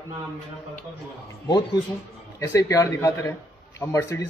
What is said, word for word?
बहुत खुश हूँ, ऐसे ही प्यार दिखाते रहे। अब मर्सिडीज